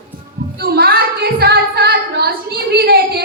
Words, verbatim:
तुम आग के साथ साथ रोशनी भी देते